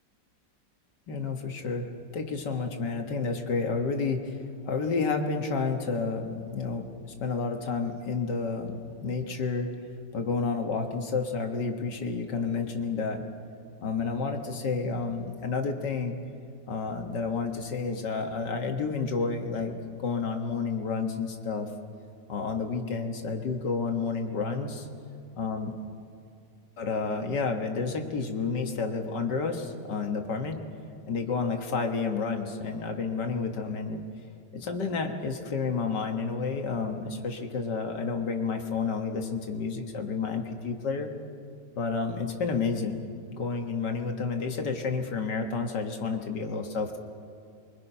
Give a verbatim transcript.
You know, for sure. Thank you so much, man. I think that's great. I really, I really have been trying to, you know, spend a lot of time in the nature by going on a walk and stuff. So I really appreciate you kind of mentioning that. Um, and I wanted to say um, another thing uh, that I wanted to say is uh, I, I do enjoy like going on morning runs and stuff uh, on the weekends. I do go on morning runs. Um, but uh, yeah, man, there's like these roommates that live under us uh, in the apartment, and they go on like five a m runs, and I've been running with them, and it's something that is clearing my mind in a way, um, especially because uh, I don't bring my phone. I only listen to music, so I bring my M P three player. But um, it's been amazing going and running with them, and they said they're training for a marathon, so I just wanted to be a little self